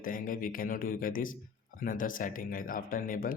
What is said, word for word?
Hang, we cannot use this another setting guys. After enable